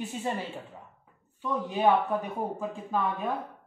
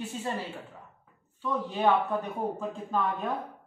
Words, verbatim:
किसी से नहीं कट रहा। तो ये आपका देखो ऊपर कितना आ गया